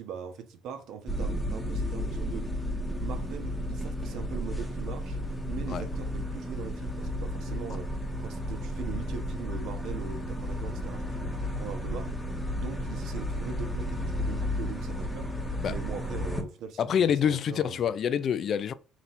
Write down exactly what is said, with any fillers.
bah, en fait, ils partent. En fait, t'as t'as un peu cette impression de Marvel, ils savent que c'est un peu le modèle qui marche, mais les Ouais. acteurs peuvent plus jouer dans les films parce que pas forcément, euh, quand c'était- tu fais le huitième film Marvel, euh, t'as pas d'accord, et cetera, tu prends un peu marre. Donc, ils essaient de trouver d'autres méthodes de trouver des trucs que ça va faire. Bah, Mais bon, après, euh, au final, c'est Après, il y a les deux Twitter, tu vois. Il y a les deux. Il y a les gens